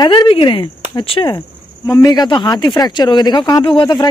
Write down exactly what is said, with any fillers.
चादर भी गिरे हैं। अच्छा, मम्मी का तो हाथ ही फ्रैक्चर हो गया। देखो कहाँ पे हुआ था फ्रैक्चर।